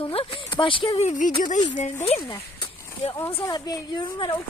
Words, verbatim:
Onu başka bir videoda izlerim değil mi? Ondan sonra bir yorumlara